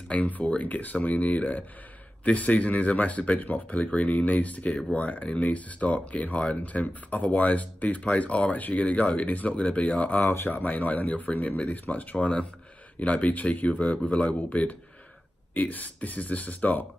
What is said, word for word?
aim for it and get somewhere near there. This season is a massive benchmark for Pellegrini. He needs to get it right and he needs to start getting higher than tenth. Otherwise, these players are actually going to go, and it's not going to be, uh, oh, shut up, Man United only offering him this much, trying to, you know, be cheeky with a with a low ball bid. It's this is just the start.